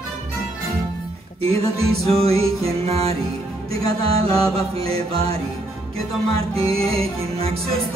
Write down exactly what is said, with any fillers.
Είδα τη ζωή γεννάρι, την κατάλαβα φλεβάρι και το Μάρτι έχει να ξεστώ.